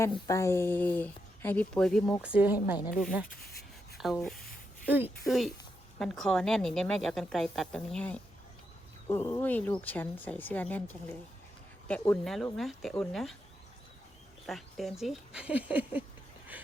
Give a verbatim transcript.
แว่นไปให้พี่ป่วยพี่มุกซื้อให้ใหม่นะลูกนะเอาเอ้ยเอ้ยมันคอแน่นนี่เนี่ยแม่จะเอากรรไกรตัดตรงนี้ให้อุ้ยลูกฉันใส่เสื้อแน่นจังเลยแต่อุ่นนะลูกนะแต่อุ่นนะไปเดินสิ